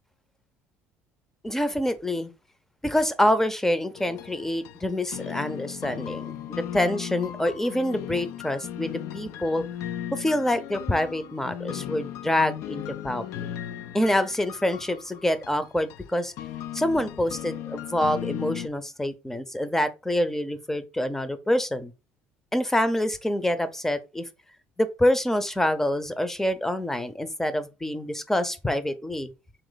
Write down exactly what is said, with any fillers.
Definitely, because oversharing can create the misunderstanding, the tension, or even the break trust with the people who feel like their private matters were dragged into public. And I've seen friendships get awkward because someone posted vague emotional statements that clearly referred to another person. And families can get upset if the personal struggles are shared online instead of being discussed privately.